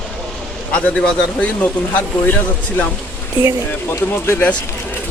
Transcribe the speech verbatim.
আজাদি বাজার হয়ে নতুন হাট বইরা যাচ্ছিলাম। ঠিক আছে, পথের মধ্যে রেস্ট